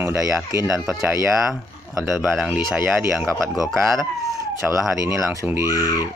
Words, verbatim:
Udah yakin dan percaya order barang di saya di Angka empat Gokar. Insya Allah hari ini langsung di